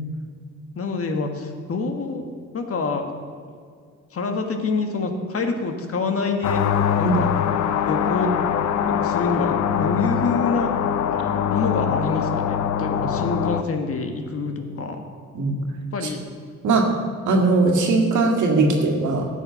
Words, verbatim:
なので、まあ、どう、なんか、体的にその体力を使わないで、なんか、旅行するには、どういう風なものがありますかね。例えば、新幹線で行くとか、やっうん。ぱり、まあ、あの、新幹線で来てば、